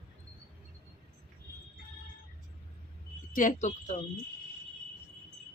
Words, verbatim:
ఇది ఎంత తొక్కుతావు?